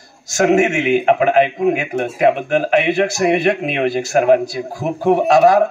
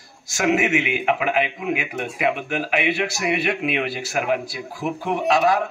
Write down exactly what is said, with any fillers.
संधी दिली, आपण ऐकून घेतलं त्याबद्दल आयोजक, संयोजक, नियोजक सर्वांचे खूप खूप आभार।